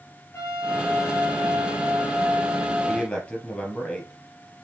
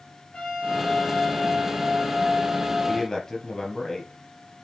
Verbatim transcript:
He elected November eighth.